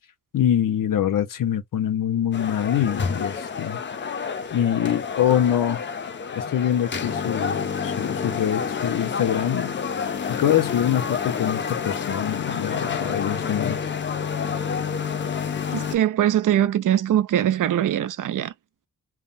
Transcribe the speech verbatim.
Y la verdad sí me pone muy, muy mal y, y este, y, oh no, estoy viendo aquí su, su, su red, su Instagram. Acaba de subir una foto con esta persona. Ay, Dios mío. Es que por eso te digo que tienes como que dejarlo ir, o sea, ya.